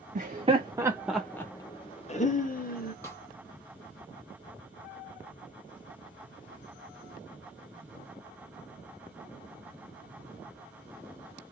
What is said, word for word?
(no speech)